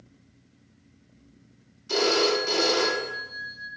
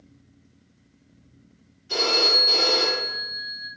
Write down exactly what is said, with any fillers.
(no speech)